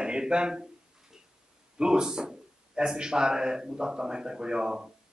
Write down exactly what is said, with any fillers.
évben, plusz, ezt is már mutattam nektek, hogy a